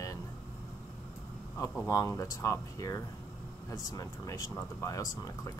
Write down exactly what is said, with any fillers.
And up along the top here has some information about the BIOS. I'm going to click